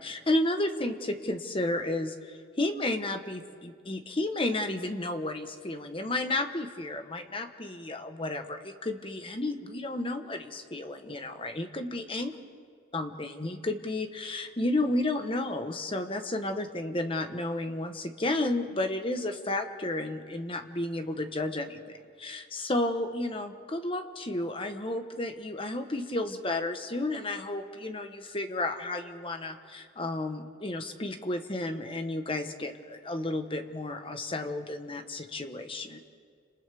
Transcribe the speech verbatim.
And another thing to consider is he may not be he he may not even know what he's feeling. It might not be fear. It might not be uh, whatever. It could be any. We don't know what he's feeling. You know, right? He could be angry at something. He could be, you know, we don't know. So that's another thing. The not knowing once again, but it is a factor in in not being able to judge anything. So, you know, good luck to you. I hope that you, I hope he feels better soon. And I hope, you know, you figure out how you want to, um, you know, speak with him and you guys get a little bit more uh, settled in that situation.